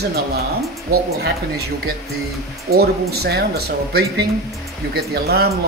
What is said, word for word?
An alarm, what will happen is you'll get the audible sound, so a beeping, you'll get the alarm